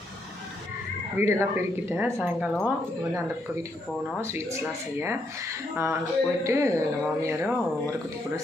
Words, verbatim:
வீடெல்லாம் பெருக்கிட்டேன். சாயங்காலம் இப்போ வந்து அந்த பக்கம் வீட்டுக்கு போகணும் ஸ்வீட்ஸ்லாம் செய்ய. அங்கே போயிட்டு மாமியாரும் ஒரு குட்டி கூட